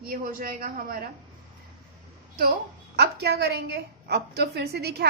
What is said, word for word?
ये हो जाएगा हमारा। तो अब क्या करेंगे, अब तो फिर से देखिए